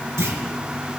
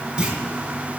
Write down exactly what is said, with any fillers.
(no speech)